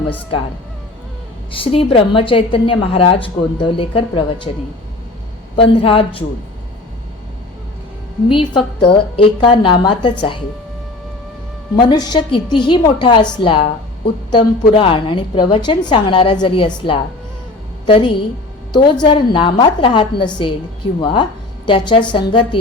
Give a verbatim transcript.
नमस्कार. श्री ब्रह्मचैतन्य महाराज गोंदवलेकर प्रवचने. पंधरा जून. मी फक्त एका नामातच आहे. मनुष्य कितीही मोठा असला, उत्तम पुराण आणि प्रवचन सांगणारा जरी असला, तरी तो जर नामात राहत नसेल किंवा त्याच्या संगतीत